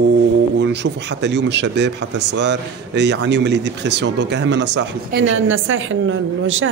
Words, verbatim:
ونشوفوا حتى اليوم الشباب حتى الصغار يعانيوا من الديبرسيون. دونك اهم النصائح انا النصائح نوجهها